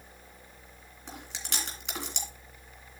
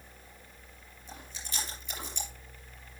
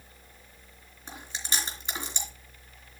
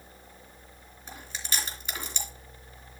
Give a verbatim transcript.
(no speech)